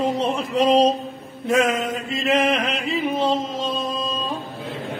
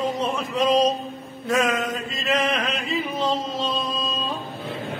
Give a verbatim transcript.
الله أكبر لا إله إلا الله.